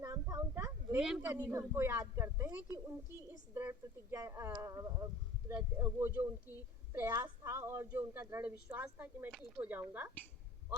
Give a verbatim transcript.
नाम था उनका ग्लेन कनिंघम को याद करते हैं कि उनकी इस दृढ़ प्रतिज्ञा वो जो उनकी प्रयास था और जो उनका दृढ़ विश्वास था कि मैं ठीक हो जाऊंगा